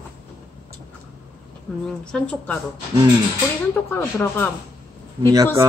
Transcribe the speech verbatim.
음, 산초가루. 음. 거기 산초가루 들어가. 음, 약간